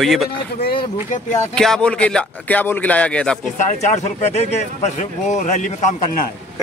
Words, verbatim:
तो ये बता भूखे प्यासे क्या बोल के क्या बोल के लाया गया था आपको? साढ़े चार सौ रुपए देंगे, बस वो रैली में काम करना है।